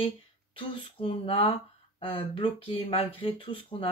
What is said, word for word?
tout ce qu'on a euh, bloqué, malgré tout ce qu'on a